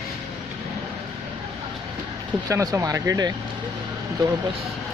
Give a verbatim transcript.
खूप छान असं मार्केट आहे जवळपास.